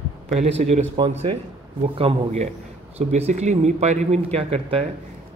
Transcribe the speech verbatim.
पहले से जो रिस्पॉन्स है वो कम हो गया है। सो बेसिकली मीपाइरिमिन क्या करता है,